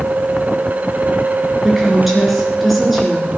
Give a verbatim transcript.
The coach has dissented.